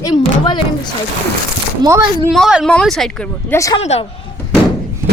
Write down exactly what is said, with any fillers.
এই মোবাইল এখানে সাইড করবো মোবাইল মোবাইল মোবাইল সাইড করবো যা সামনে দাঁড়াবো